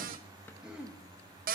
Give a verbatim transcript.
(no speech)